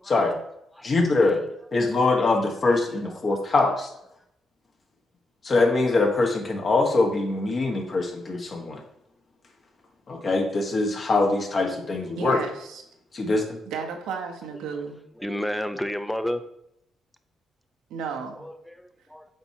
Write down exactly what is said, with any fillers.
Sorry, Jupiter is lord of the first and the fourth house. So that means that a person can also be meeting a person through someone. Okay, this is how these types of things work. Yes. See this? That applies, Nagu. You met him through your mother? No.